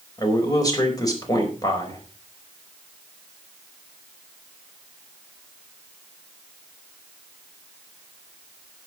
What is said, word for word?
I will illustrate this point by